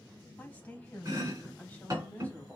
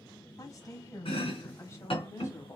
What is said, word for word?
If I stay here, I'm showing miserable.